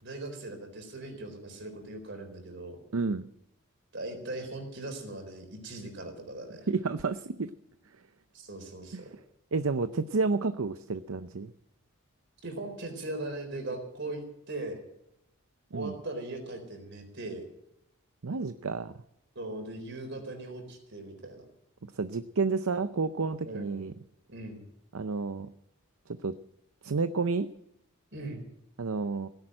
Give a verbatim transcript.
大学生だからテスト勉強とかすることよくあるんだけど、うん。大体本気出すのはね、いちじからとかだね。やばすぎる。そうそうそう。え、じゃあもう徹夜も覚悟してるって感じ？基本徹夜だね。で、学校行って、終わっうん。たら家帰って寝て、マジか。そうで、夕方に起きてみたいな。僕さ、実験でさ、高校の時うん。に、うん。あの、ちょっと、詰め込みうん。あの、